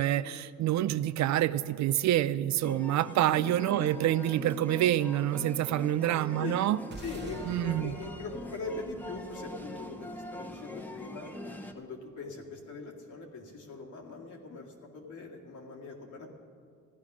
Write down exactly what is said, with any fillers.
non giudicare questi pensieri, insomma, appaiono e prendili per come vengono, senza farne un dramma, no? Sì, mi Mh. mi preoccuperebbe di più fosse il punto dove mi stavi dicendo prima, quando tu pensi a questa relazione pensi solo: "Mamma mia come ero stato bene, mamma mia com'era"